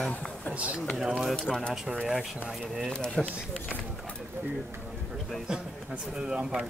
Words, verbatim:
It's, you know, it's my natural reaction when I get hit. I just first base. That's the umpire.